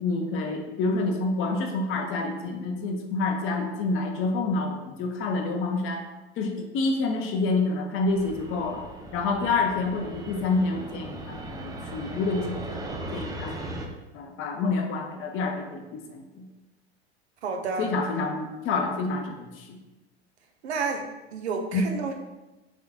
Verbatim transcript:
你可以比如说你从我要是从哈尔加里进，那进从哈尔加里进来之后呢，我们就看了硫磺山，就是第第一天的时间你可能看这些就够了，然后第二天或者是第三天，我建议看属于无人景的，可以看呃把木莲花拍到第二天或者第三天。好的。非常非常漂亮，非常值得去。那有看到